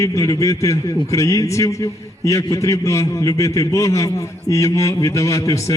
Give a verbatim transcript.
потрібно любити українців, як потрібно любити Бога і йому віддавати все.